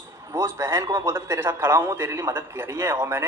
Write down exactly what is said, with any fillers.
वो उस बहन को मैं बोलता कि तेरे साथ खड़ा हूँ, तेरे लिए मदद करी है और मैंने